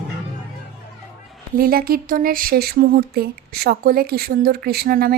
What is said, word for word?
লীলা কীর্তনের শেষ মুহূর্তে সকলে কি সুন্দর কৃষ্ণ নামে